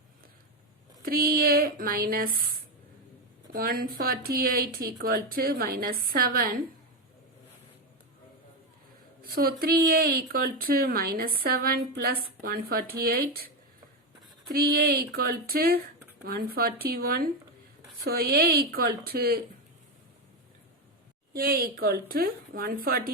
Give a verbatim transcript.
three a minus one forty-eight equal to minus seven. So three a equal to minus seven plus one forty-eight. three a equal to one forty-one. So a equal to a equal to one forty.